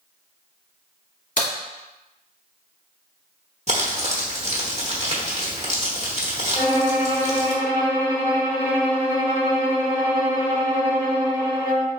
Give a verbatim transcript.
(no speech)